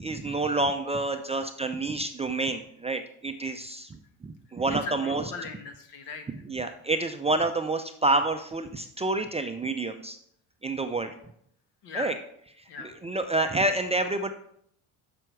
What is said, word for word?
is no longer just a niche domain, right? It is one It's of a the global most, industry, right? yeah, it is one of the most powerful storytelling mediums in the world, Yeah, right? yeah, No, uh, a- and everybody